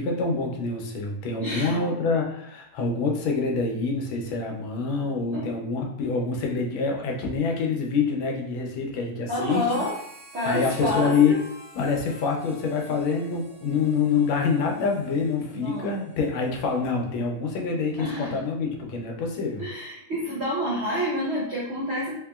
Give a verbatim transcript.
Fica tão bom que nem o seu. Tem alguma outra algum outro segredo aí, não sei se é a mão ou tem alguma algum segredinho. É é que nem aqueles vídeos, né, que de receita que a gente assiste, Aham, aí a parece pessoa fácil. ali parece fácil, você vai fazendo, não não não dá nada a ver, não fica. Não. Tem aí te fala: "Não, tem algum segredo aí que eles contaram no vídeo, porque não é possível". Isso dá uma raiva, né, porque acontece